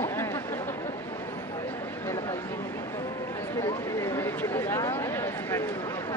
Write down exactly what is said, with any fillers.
Nella palmina.